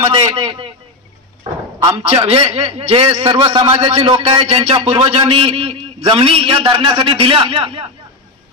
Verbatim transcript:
मध्ये आमच्या जे सर्व समाजाचे लोक आहेत ज्यांच्या पूर्वजांनी जमिनी या धरणासाठी दिल्या